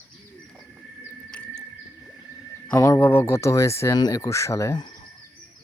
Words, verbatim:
আমার বাবা গত হয়েছেন একুশ সালে।